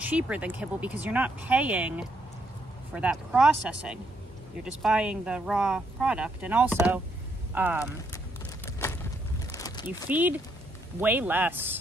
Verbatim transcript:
cheaper than kibble because you're not paying for that processing. You're just buying the raw product. And also, um, you feed way less